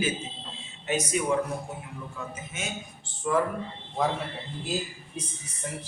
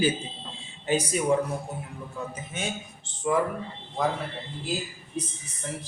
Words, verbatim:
लेते हैं। ऐसे वर्णों को हम लोग कहते हैं स्वर्ण वर्ण कहेंगे। इसकी संख्या